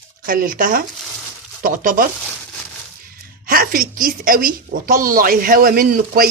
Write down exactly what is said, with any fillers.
خللتها تعتبر. هقفل الكيس قوي واطلع الهواء منه كويس.